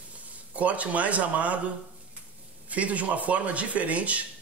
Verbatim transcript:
corte mais amado, feito de uma forma diferente.